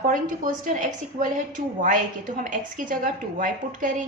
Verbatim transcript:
According to question x equal है to Y के, तो हम x की जगह टू वाई पुट करेंगे।